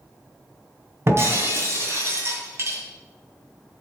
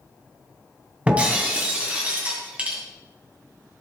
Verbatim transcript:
(no speech)